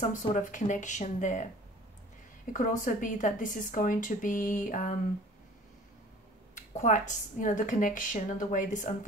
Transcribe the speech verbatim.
some sort of connection there. It could also be that this is going to be um, quite, you know, the connection and the way this unfolds